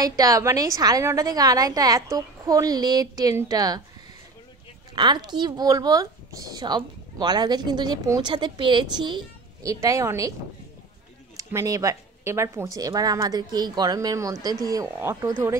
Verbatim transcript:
এটা মানে সাড়ে নটা থেকে আড়াইটা এতক্ষণ লেট ট্রেনটা। আর কি বলবো, সব বলা হয়ে গেছে, কিন্তু যে পৌঁছাতে পেরেছি এটাই অনেক। মানে এবার এবার পৌঁছে এবার আমাদেরকে এই গরমের মধ্যে দিয়ে অটো ধরে